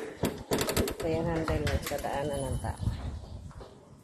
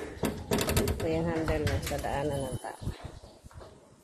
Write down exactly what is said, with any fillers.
Ito yung handle sa daanan ng tao.